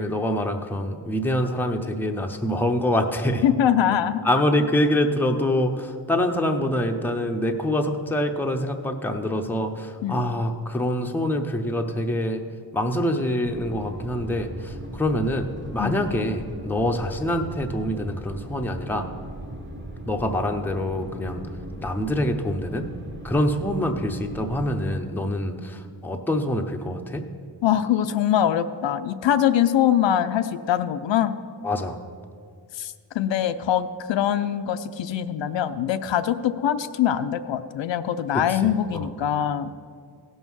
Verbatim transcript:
너가 말한 그런 위대한 사람이 되기에는 아직 먼 것 같아. 아무리 그 얘기를 들어도 다른 사람보다 일단은 내 코가 석자일 거라는 생각밖에 안 들어서 음. 아, 그런 소원을 빌기가 되게 망설여지는 것 같긴 한데 그러면은 만약에 너 자신한테 도움이 되는 그런 소원이 아니라 너가 말한 대로 그냥 남들에게 도움되는 그런 소원만 빌 수 있다고 하면은 너는 어떤 소원을 빌 것 같아? 와, 그거 정말 어렵다. 이타적인 소원만 할 수 있다는 거구나. 맞아. 근데 거, 그런 것이 기준이 된다면 내 가족도 포함시키면 안 될 것 같아. 왜냐면 그것도 나의 그치. 어. 행복이니까.